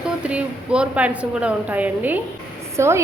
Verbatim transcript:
Three four points కూడా ఉంటాయండి. So